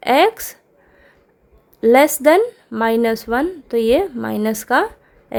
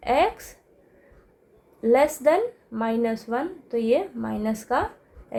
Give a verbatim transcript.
x less than minus one, तो ये minus का